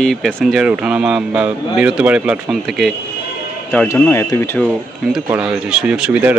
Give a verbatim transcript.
এই প্যাসেঞ্জার ওঠানামা বা বেরোতে পারে প্ল্যাটফর্ম থেকে, তার জন্য এত কিছু কিন্তু করা হয়েছে, সুযোগ সুবিধার